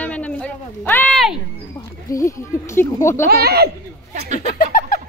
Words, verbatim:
কি